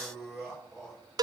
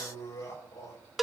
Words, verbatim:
(no speech)